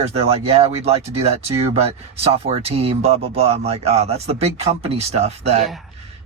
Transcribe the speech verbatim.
they're like, yeah, we'd like to do that too, but software team, blah, blah, blah. I'm like, oh, that's the big company stuff that... Yeah.